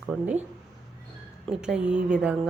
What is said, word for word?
చేసుకోండి. ఇట్లా ఈ విధంగా